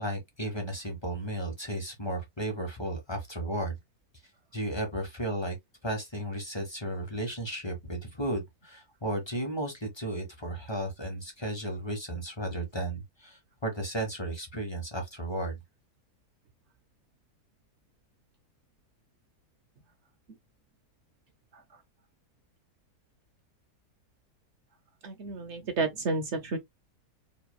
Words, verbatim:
Like even a simple meal tastes more flavorful afterward. Do you ever feel like fasting resets your relationship with food, or do you mostly do it for health and schedule reasons rather than for the sensory experience afterward? I can relate to that sense of routine.